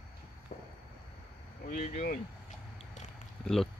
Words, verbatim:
What are you doing? Look.